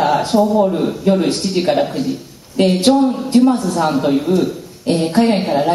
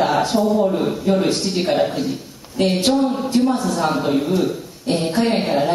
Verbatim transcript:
ショーホール夜しちじからくじでジョン・デュマスさんという、えー、海外から